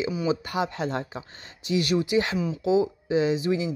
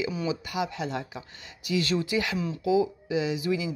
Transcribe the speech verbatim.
مود بحال بحال هكا تيجيو تيحمقوا زوينين